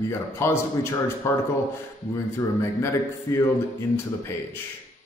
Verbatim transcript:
You got a positively charged particle moving through a magnetic field into the page.